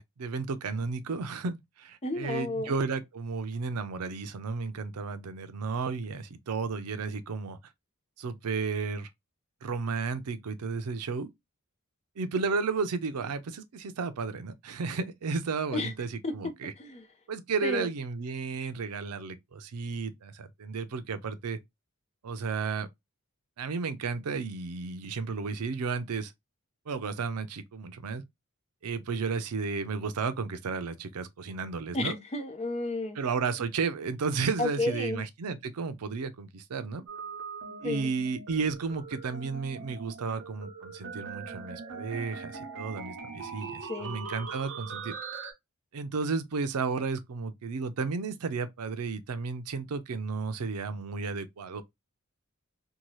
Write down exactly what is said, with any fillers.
de evento canónico, eh, yo No. era como bien enamoradizo, ¿no? Me encantaba tener novias y todo, y era así como superromántico y todo ese show. Y pues, la verdad, luego sí digo: "Ay, pues, es que sí estaba padre", ¿no? Estaba bonito así como que, pues, querer a Sí. alguien bien, regalarle cositas, atender, porque aparte, o sea, a mí me encanta y siempre lo voy a decir, yo antes, bueno, cuando estaba más chico, mucho más, eh, pues, yo era así de me gustaba conquistar a las chicas cocinándoles, ¿no? Mm. Pero ahora soy chef, entonces, así de Okey. imagínate cómo podría conquistar, ¿no? Sí. Y y es como que también me me gustaba como consentir mucho a mis parejas y todo, a mis noviecillas y todo, me Sí. encantaba consentir. Entonces, pues, ahora es como que digo, también estaría padre y también siento que no sería muy adecuado